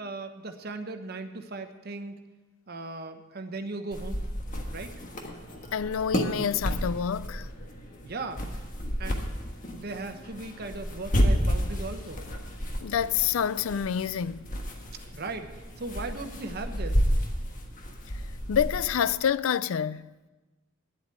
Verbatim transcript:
uh, the standard nine to five thing, uh, and then you go home, right? And no emails after work. Yeah, and there has to be kind of work-life boundaries also, That sounds amazing. right? So why don't we have this? Because hostile culture.